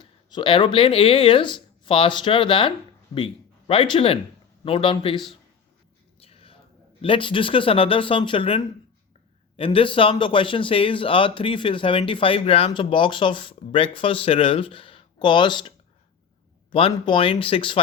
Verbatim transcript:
So aeroplane A is faster than B. Right, children? Note down, please. Let's discuss another sum, children. In this sum, the question says a three hundred seventy-five grams of box of breakfast cereals cost one point six five